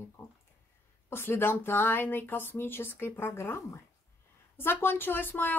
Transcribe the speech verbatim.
По следам тайной космической программы закончилось мое